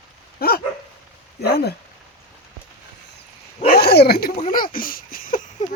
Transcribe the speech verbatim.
Ha? Yan. Ay, ready mo ka na.